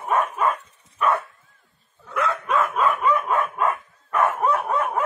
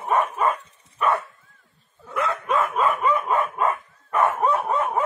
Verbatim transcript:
(no speech)